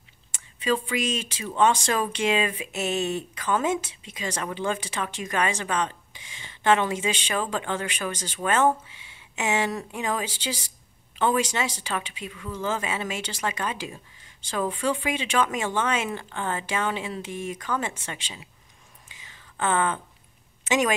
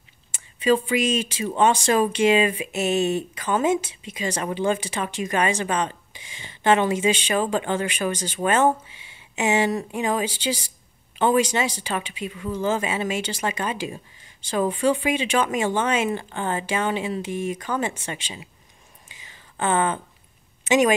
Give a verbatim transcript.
Feel free to also give a comment, because I would love to talk to you guys about not only this show, but other shows as well. And, you know, it's just always nice to talk to people who love anime just like I do. So feel free to drop me a line uh, down in the comment section. Uh, anyway.